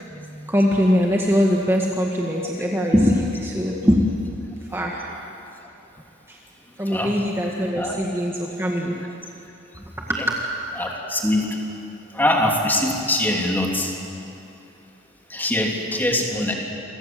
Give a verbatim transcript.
Compliment. Let's see what's the best compliment you've ever received so far from a lady that's not your siblings or family. I've received, I- I've received care a lot. Care, care is more like